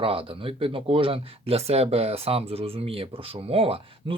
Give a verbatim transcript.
рада. Ну, відповідно, кожен для себе сам зрозуміє, про що мова. Ну,